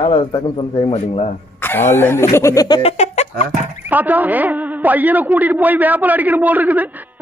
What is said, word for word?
ஆள டக்குன்னு சொன்ன செய்ய மாட்டீங்களா? காலைல இருந்து இது பண்ணிட்டு தாத்தா பையனை கூட்டிட்டு போய் வேப்பல் அடிக்கணும் போல் இருக்குது.